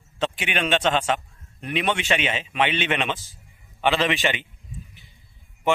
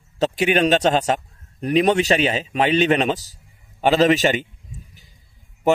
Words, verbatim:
तपकिरी रंगाचा हा साप निमविषारी आहे, माइल्डली व्हेनमस, अर्धविषारी.